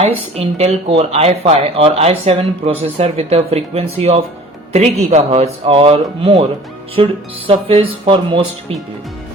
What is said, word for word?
nice Intel Core i five or i seven processor with a frequency of three gigahertz or more should suffice for most people.